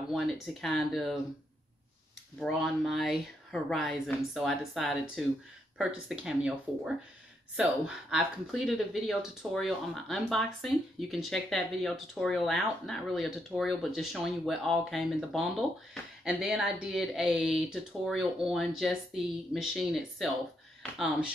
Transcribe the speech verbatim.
I wanted to kind of broaden my horizon, so I decided to purchase the Cameo four. So I've completed a video tutorial on my unboxing. You can check that video tutorial out. Not really a tutorial, but just showing you what all came in the bundle. And then I did a tutorial on just the machine itself, um,